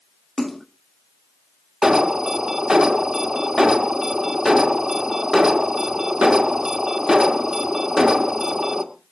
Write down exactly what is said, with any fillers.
(no speech)